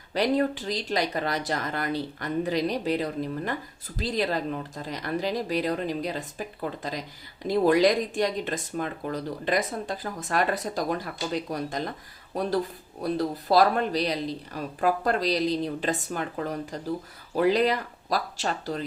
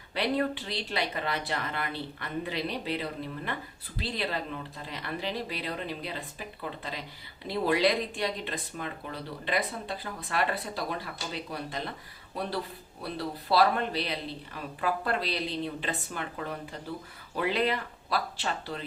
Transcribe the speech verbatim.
When you treat like a Raja Rani ಅಂದ್ರೇ ಬೇರೆಯವ್ರು ನಿಮ್ಮನ್ನು ಸುಪೀರಿಯರ್ ಆಗಿ ನೋಡ್ತಾರೆ, ಅಂದ್ರೇ ಬೇರೆಯವರು ನಿಮಗೆ ರೆಸ್ಪೆಕ್ಟ್ ಕೊಡ್ತಾರೆ. ನೀವು ಒಳ್ಳೆ ರೀತಿಯಾಗಿ ಡ್ರೆಸ್ ಮಾಡ್ಕೊಳ್ಳೋದು, ಡ್ರೆಸ್ ಅಂದ ತಕ್ಷಣ ಹೊಸ ಡ್ರೆಸ್ಸೇ ತೊಗೊಂಡು ಹಾಕ್ಕೋಬೇಕು ಅಂತಲ್ಲ, ಒಂದು ಒಂದು ಫಾರ್ಮಲ್ ವೇಯಲ್ಲಿ ಪ್ರಾಪರ್ ವೇಯಲ್ಲಿ ನೀವು ಡ್ರೆಸ್ ಮಾಡ್ಕೊಳ್ಳೋ ಅಂಥದ್ದು, ಒಳ್ಳೆಯ ವಾಕ್ಚಾತುರ್ಯ